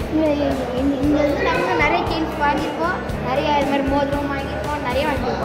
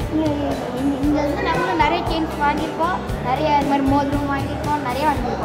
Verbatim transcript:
இங்கே இங்கே வந்து நாங்கள் நிறைய செயின்ஸ் வாங்கியிருக்கோம், நிறைய இது மாதிரி மோதிரம் வாங்கியிருக்கோம், நிறைய வாங்கியிருக்கோம்.